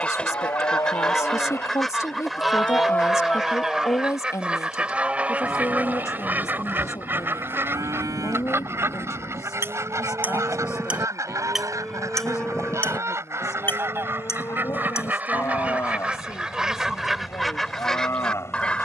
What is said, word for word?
disrespectful class who see constantly before their eyes people always animated with a feeling which renders them little relief. Only interest is anxious than people, and occasionally I would myself. What one still not see to listen to the waves.